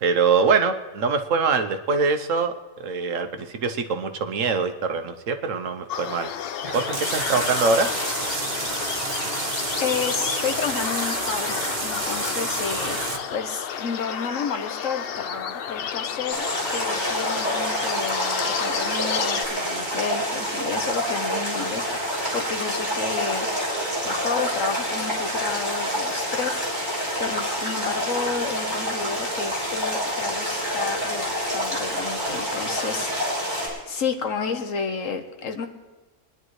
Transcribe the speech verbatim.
Pero bueno, no me fue mal. Después de eso, eh, al principio sí, con mucho miedo, ¿viste? Renuncié, pero no me fue mal. ¿Vos en qué estás trabajando ahora? Eh, estoy trabajando en una fábrica, entonces, eh, pues no, no me molesta el trabajo que hay que hacer, pero sí el ambiente de, de compañía, de jefes, y eso es lo que a mí me molesta, porque yo sé que pues, todos los trabajos tienen su grado de estrés, pero sin embargo, eh, considero que este grado está realizando. Entonces, sí, como dices, eh, es muy